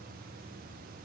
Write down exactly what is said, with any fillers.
(no speech)